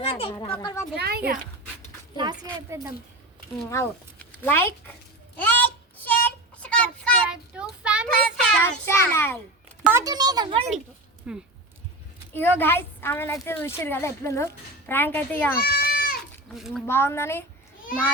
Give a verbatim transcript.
Last గా చెప్పేద్దాం. అవు like like share subscribe to family star channel. Ego guys ఆమెనైతే చూసారు కదా ఎట్లుందో ప్రాంక్ అయితే ఇక బాగుందని